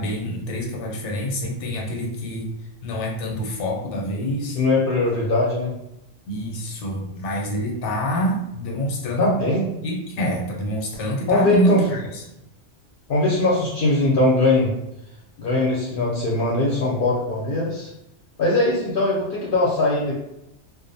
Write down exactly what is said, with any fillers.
em três campeonatos diferentes, sempre tem aquele que não é tanto o foco da Que vez. não é prioridade, né? Isso, mas ele tá Tá demonstrando bem. que quer, tá demonstrando que Vamos tá ver indo então. atrás. Vamos ver se nossos times então ganham, ganham nesse final de semana aí, São Paulo e Palmeiras. Mas é isso, então eu vou ter que dar uma saída